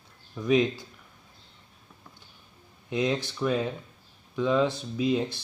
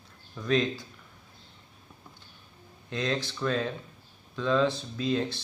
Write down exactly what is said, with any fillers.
with ax square plus bx